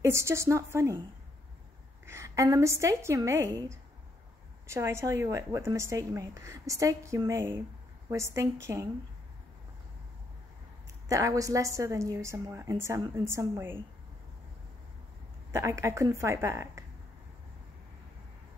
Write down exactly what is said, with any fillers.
It's just not funny. And the mistake you made, shall I tell you what, what the mistake you made? The mistake you made was thinking that I was lesser than you somewhere, in some, in some way. That I, I couldn't fight back.